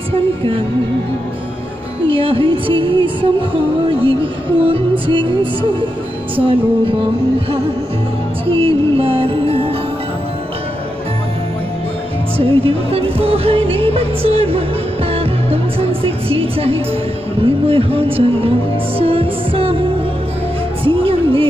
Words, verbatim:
親近，也許此心可以換情書，再無望盼天晚。隨緣分過去，你不再問，不懂珍惜此際，每每看着我傷心，只因你。